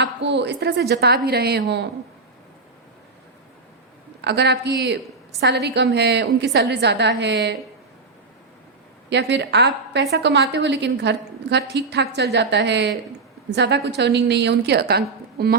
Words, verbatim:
आपको इस तरह से जता भी रहे हों, अगर आपकी सैलरी कम है, उनकी सैलरी ज़्यादा है, या फिर आप पैसा कमाते हो लेकिन घर घर ठीक ठाक चल जाता है, ज़्यादा कुछ अर्निंग नहीं है, उनकी